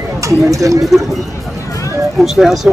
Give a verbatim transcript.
to maintain the good. Uh, also,